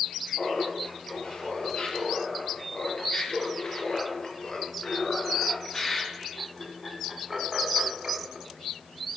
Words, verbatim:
(no speech)